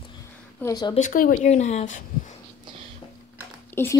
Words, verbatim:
Okay, so basically what you're gonna have, if you